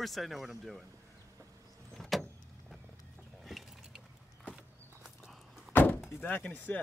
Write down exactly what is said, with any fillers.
course I know what I'm doing. Be back in a sec.